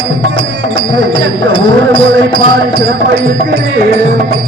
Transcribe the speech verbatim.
ஊர் முளைப்பாடு சிறப்பாக இருக்கிறேன்.